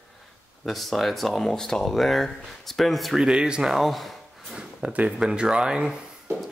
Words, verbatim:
This side's almost all there. It's been three days now that they've been drying.